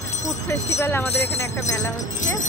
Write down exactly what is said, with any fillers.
Food festival, আমাদের এখানে একটা মেলা হচ্ছে।